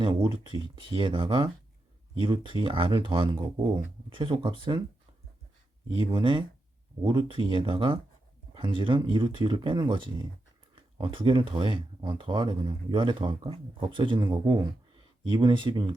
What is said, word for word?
오 루트 이 d에다가 이 루트 이 r을 더하는 거고, 최소값은 이분의 오 루트 이에다가 반지름 이 루트 이를 빼는 거지. 어, 두 개를 더해. 어, 더하래. 그냥 이 아래 더할까? 없어지는 거고, 이분의 십이니까